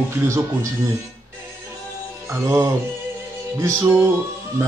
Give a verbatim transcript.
pour que les autres continuent. Alors, biso